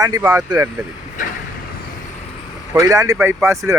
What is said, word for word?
കൊയിലാണ്ടി ഭാഗത്ത് വരേണ്ടത്. കൊയിലാണ്ടി ബൈപ്പാസിൽ